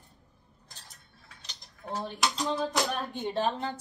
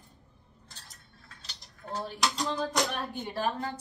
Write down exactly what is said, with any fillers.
और इसमें मैं थोड़ा घी डालना